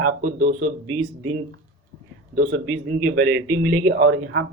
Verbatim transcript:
आपको दो सौ बीस दिन दो सौ बीस दिन की वैलिडिटी मिलेगी और यहाँ